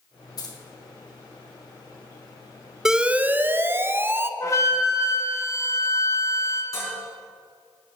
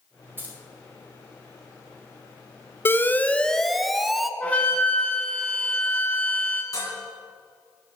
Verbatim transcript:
(no speech)